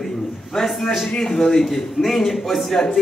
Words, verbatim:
Весь наш рід великий нині освяти.